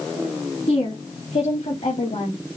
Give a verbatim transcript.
Here, hidden from everyone,